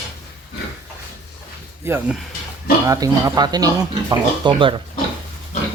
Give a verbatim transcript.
Yan ang ating mga patining pang October.